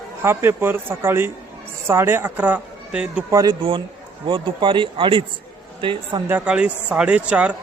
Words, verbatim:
हा पेपर सकाळी साडे अकरा ते दुपारी दोन व दुपारी अडीच ते संध्याकाळी साडेचार